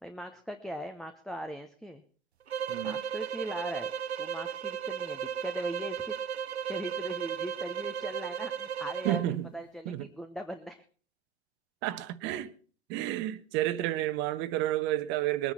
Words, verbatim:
भाई मार्क्स का क्या है, मार्क्स तो आ रहे हैं इसके, हम्म। मार्क्स तो इसलिए ला रहा है, वो मार्क्स की दिक्कत नहीं है, दिक्कत है भैया इसके चरित्र से, जिस तरीके से चल रहा है ना, आगे जाके पता नहीं चले कि गुंडा बंदा है। चरित्र निर्माण भी करोड़ों को इसका फिर घर